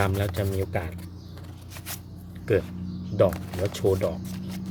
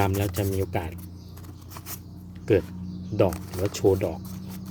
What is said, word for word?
ทำแล้วจะมีโอกาสเกิดดอกหรือโชว์ดอก